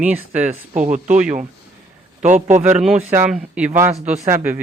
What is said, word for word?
місце споготую, то повернуся і вас до себе